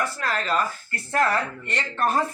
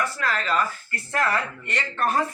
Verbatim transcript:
प्रश्न आएगा कि सर ये कहाँ